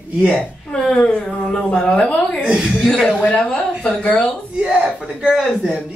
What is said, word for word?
Yeah. Mm, I don't know about all that. Okay. You said whatever for the girls? Yeah, for the girls, them.